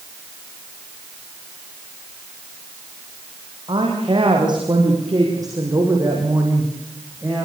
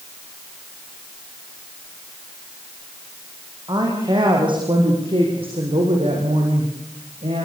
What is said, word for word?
I had a splendid cake to send over that morning, and